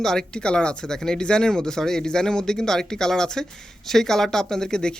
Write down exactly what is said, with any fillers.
আরেকটি কালার আছে, দেখেন এই ডিজাইনের মধ্যে, সরি এই ডিজাইনের মধ্যে কিন্তু আরেকটি কালার আছে, সেই কালারটা আপনাদেরকে দেখি